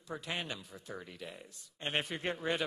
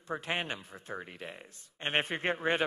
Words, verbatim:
per tandem for thirty days. And if you get rid of